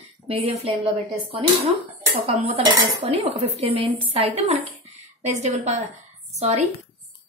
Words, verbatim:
medium flame లో పెట్టేసుకొని మనం ఒక మూత పెట్టేసుకొని ఒక ఫిఫ్టీన్ మినిట్స్ అయితే మనకి వెజిటేబుల్ సారీ